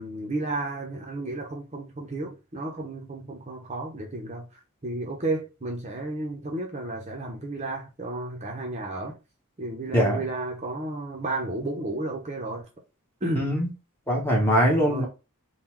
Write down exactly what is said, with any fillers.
Ừm, villa anh nghĩ là không không không thiếu, nó không không không khó khó để tìm đâu. Thì ok, mình sẽ thống nhất rằng là sẽ làm cái villa cho cả hai nhà ở. Thì villa Dạ. villa có ba ngủ bốn ngủ là ok rồi. Ừ, quá thoải mái luôn. Rồi,